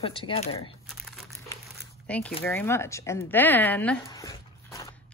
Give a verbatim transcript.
put together. Thank you very much. And then